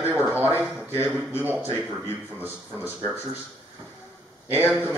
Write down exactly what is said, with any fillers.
They were haughty. Okay, we, we won't take rebuke from the from the scriptures. And